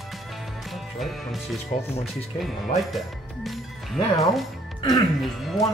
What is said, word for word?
That's right, one C is cough and one C is caning. I like that. Mm-hmm. Now, there's one